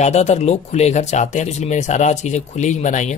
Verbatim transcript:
ज्यादातर लोग खुले घर चाहते हैं, तो इसलिए मैंने सारा चीजें खुली ही बनाई है।